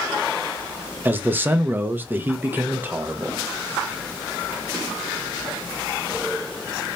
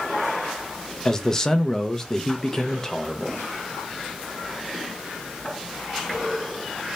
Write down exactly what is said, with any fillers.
As the sun rose, the heat became intolerable.